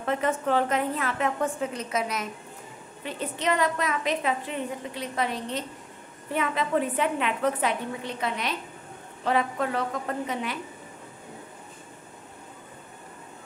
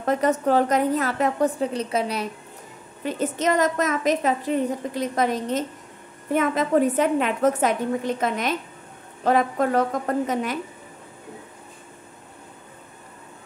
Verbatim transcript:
पर का स्क्रॉल करेंगे, यहाँ पे आपको इस पर क्लिक करना है। फिर इसके बाद आपको यहाँ पे फैक्ट्री रीसेट पे क्लिक करेंगे। फिर यहाँ पे आपको रीसेट नेटवर्क सेटिंग में क्लिक करना है और आपको लॉक ओपन करना है।